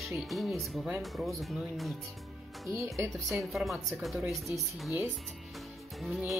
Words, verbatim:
И не забываем про зубную нить. И эта вся информация, которая здесь есть, мне